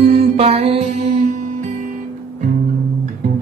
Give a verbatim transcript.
ไป